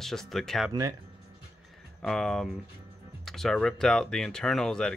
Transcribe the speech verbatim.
It's just the cabinet. Um, so I ripped out the internals that